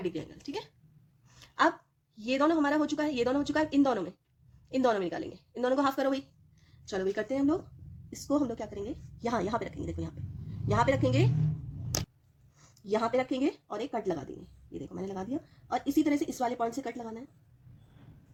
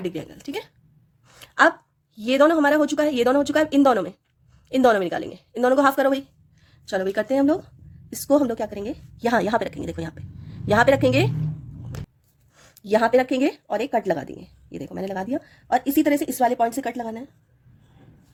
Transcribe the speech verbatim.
Degree, ठीक है। अब ये दोनों हमारा हो चुका है, ये दोनों हो चुका है, इन दोनों में इन दोनों में निकालेंगे, इन दोनों को हाफ करो भाई। चलो भाई करते हैं हम लोग इसको, हम लोग क्या करेंगे यहाँ यहाँ पे रखेंगे, देखो यहाँ पे यहाँ पे रखेंगे, यहाँ पे रखेंगे और एक कट लगा देंगे। ये देखो मैंने लगा दिया, और इसी तरह से इस वाले पॉइंट से कट लगाना है,